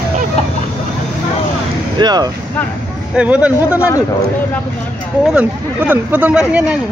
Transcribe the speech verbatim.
Ya. Eh, boten, boten aku. Boten, boten, boten pas ngene aku.